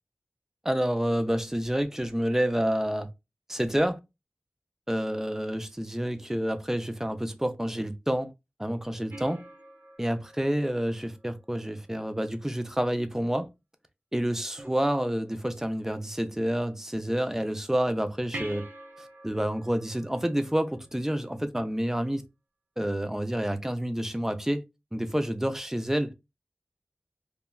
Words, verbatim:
Alors, heu, bah, je te dirais que je me lève à sept heures. Heu, je te dirais qu'après je vais faire un peu de sport quand j'ai le temps, vraiment quand j'ai le temps et après, heu, je vais faire quoi? Je vais faire, heu, bah, du coup, je vais travailler pour moi et le soir, heu, des fois je termine vers dix-sept heures, seize heures et le soir et bah, après je de bah, en gros à dix-sept en fait, des fois, pour tout te dire, j en fait, ma meilleure amie, heu, on va dire, est à quinze minutes de chez moi à pied. Donc des fois, je dors chez elle